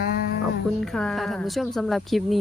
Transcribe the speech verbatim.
ขอบคุณค่ะท่านผู้ชมสำหรับคลิปนี้